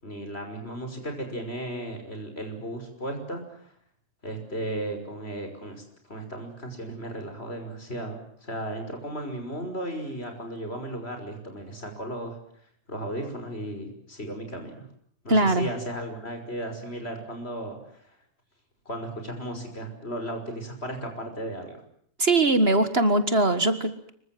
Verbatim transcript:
ni la misma música que tiene el, el bus puesta. Este, con, eh, con, est- con estas canciones me relajo demasiado. O sea, entro como en mi mundo y a cuando llego a mi lugar, listo, me saco los, los audífonos y sigo mi camino. No sé si Claro. haces alguna actividad similar cuando, cuando escuchas música, lo- la utilizas para escaparte de algo. Sí, me gusta mucho. Yo cre-